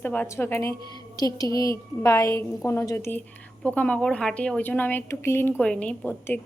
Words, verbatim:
বুঝতে পারছো এখানে টিকটিকি বা কোনো যদি পোকামাকড় হাঁটে, ওই জন্য আমি একটু ক্লিন করে নিই প্রত্যেক